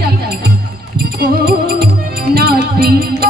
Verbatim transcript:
ओ नाती